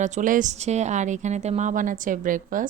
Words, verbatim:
চলে এসছে আর এখানেতে মা বানাচ্ছে ব্রেকফাস্ট।